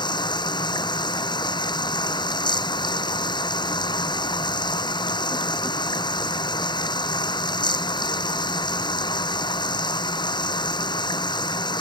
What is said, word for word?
(no speech)